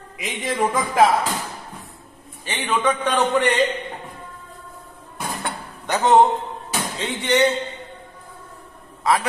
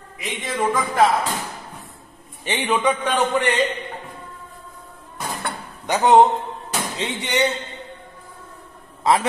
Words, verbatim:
এই যে রোটরটা, এই রোটরটার উপরে দেখো এই যে